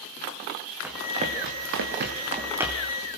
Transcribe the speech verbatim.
(no speech)